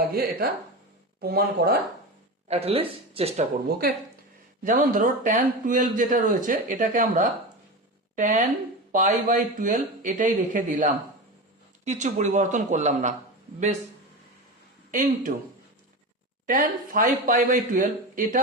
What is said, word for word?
লাগিয়ে এটা প্রমাণ করার অ্যাটলিস্ট চেষ্টা করব। ওকে, যেমন ধরো ট্যান টুয়েলভ যেটা রয়েছে এটাকে আমরা ট্যান পাই বাই টুয়েলভ এটাই রেখে দিলাম, কিছু পরিবর্তন করলাম না, বেশ। Into tan five pi by twelve এটা